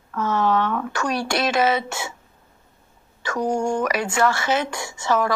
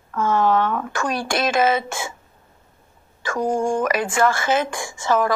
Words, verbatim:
თუ იტირეთ, თუ ეძახეთ